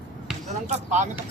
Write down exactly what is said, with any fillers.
Pangit